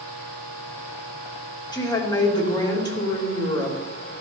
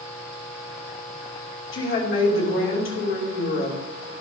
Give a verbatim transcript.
She had made the grand tour of Europe.